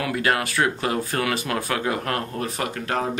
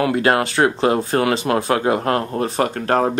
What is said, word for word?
Gonna be down strip club filling this motherfucker up, huh? With a fucking dollar bill.